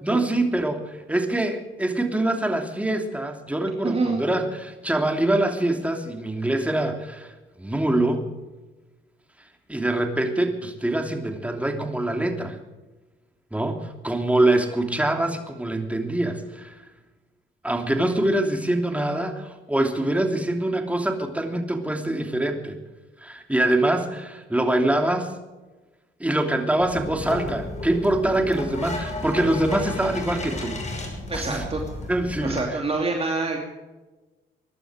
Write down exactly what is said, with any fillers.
No, sí, pero es que, es que tú ibas a las fiestas, yo recuerdo uh-huh. cuando era chaval, iba a las fiestas y mi inglés era nulo, y de repente pues, te ibas inventando ahí como la letra, ¿no? Como la escuchabas y como la entendías. Aunque no estuvieras diciendo nada, o estuvieras diciendo una cosa totalmente opuesta y diferente. Y además, lo bailabas y lo cantabas en voz alta. ¿Qué importara que los demás? Porque los demás estaban igual que tú. Exacto. Sí. Exacto. No había nada